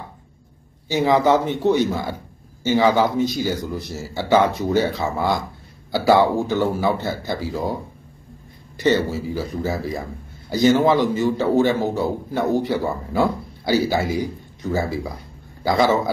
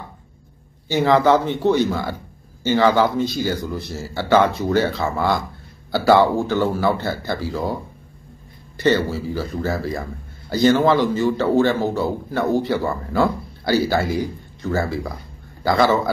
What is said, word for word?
အင်္ဂါသားသမီးကိုယ့်အိမ်မှာအင်္ဂါသားသမီးရှိတယ်ဆိုလို့ရှိရင်အတာကြိုတဲ့အခါမှာအတာအိုးတစ်လုံးနောက်ထပ်ထပ်ပြီးတော့ထည့်ဝင်ပြီးတော့လှူဒန်းပေးရမယ်အရင်တော့လိုမျိုးတအိုးတည်းမဟုတ်တော့ဘူးနှစ်အိုးဖြတ်သွားမယ်နော်အဲ့ဒီအတိုင်းလေးလှူဒန်းပေးပါဒါကတော့